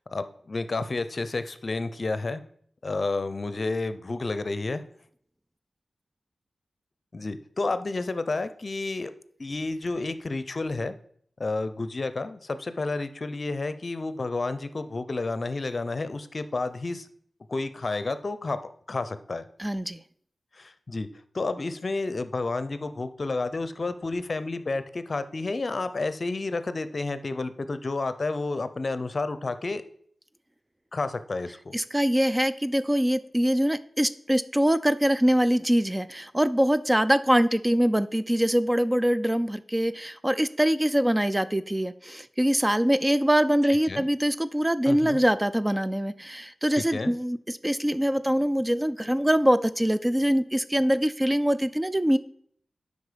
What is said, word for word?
आपने काफ़ी अच्छे से एक्सप्लेन किया है। अ, मुझे भूख लग रही है। जी, तो आपने जैसे बताया कि ये जो एक रिचुअल है अ, गुजिया का, सबसे पहला रिचुअल ये है कि वो भगवान जी को भोग लगाना ही लगाना है, उसके बाद ही स कोई खाएगा तो खा प खा सकता है। हाँ जी। जी, तो अब इसमें भगवान जी को भोग तो लगाते हैं, उसके बाद पूरी फैमिली बैठ के खाती है या आप ऐसे ही रख देते हैं टेबल पे, तो जो आता है वो अपने अनुसार उठा के खा सकता है इसको? इसका ये है कि देखो ये ये जो ना इस स्टोर करके रखने वाली चीज़ है और बहुत ज़्यादा क्वांटिटी में बनती थी, जैसे बड़े-बड़े ड्रम भर के और इस तरीके से बनाई जाती थी ये। क्योंकि साल में एक बार बन रही है ठीक है। तभी तो इसको पूरा हुँ, दिन लग हुँ। जाता था बनाने में। तो जैसे ठीक है। उम, स्पेशली मैं बताऊँ ना मुझे ना गरम-गरम बहुत अच्छी लगती थी, जो इन इसके अंदर की फीलिंग होती थी ना जो मीट